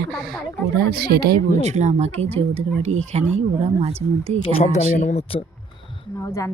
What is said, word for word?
ওরা সেটাই বলছিল আমাকে যে ওদের বাড়ি এখানেই, ওরা মাঝে মধ্যে এখানে আসে।